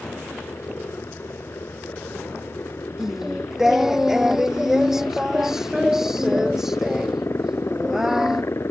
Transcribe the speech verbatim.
If there ever years pass through, so stay a while.